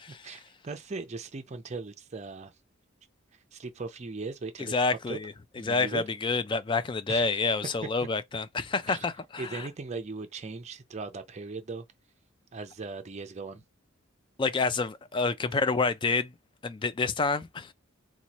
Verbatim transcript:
That's it. Just sleep until it's uh, sleep for a few years. Wait till Exactly. Exactly. That'd be good. Back back in the day, yeah, it was so low back then. Is there anything that you would change throughout that period though, as uh, the years go on? Like as of uh, compared to what I did and did this time.